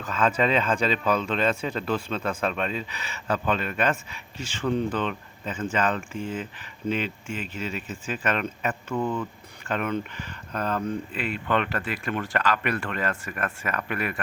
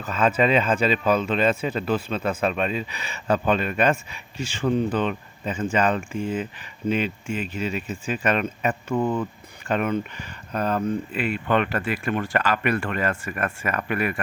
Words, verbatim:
হাজারে হাজারে ফল ধরে আছে। এটা দোসমেতা স্যার বাড়ির ফলের গাছ। কি সুন্দর দেখেন, জাল দিয়ে নেট দিয়ে ঘিরে রেখেছে। কারণ এত কারণ এই ফলটা দেখলে মনে হচ্ছে আপেল ধরে আছে গাছে, আপেলের গাছ।